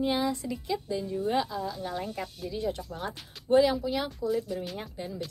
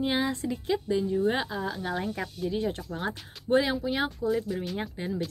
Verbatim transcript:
sedikit dan juga uh, nggak lengket, jadi cocok banget buat yang punya kulit berminyak dan